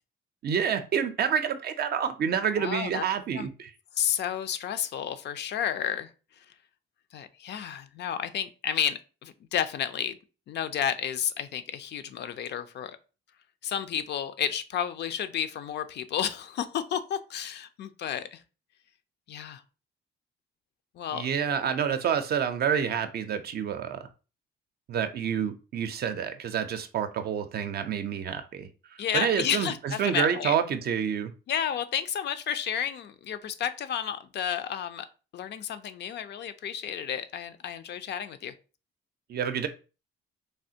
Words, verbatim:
Yeah, you're never gonna pay that off. You're never gonna be Oh, that sounds happy. so stressful for sure. But yeah, no, I think I mean, f definitely, no debt is, I think, a huge motivator for some people. It sh probably should be for more people. But yeah. Well, Yeah, I know, that's why I said I'm very happy that you, uh that you you said that because that just sparked a whole thing that made me happy. But, yeah, hey, it's yeah, been it's been great definitely. talking to you. Yeah, well, thanks so much for sharing your perspective on all the, um, learning something new. I really appreciated it. I I enjoyed chatting with you. You have a good day.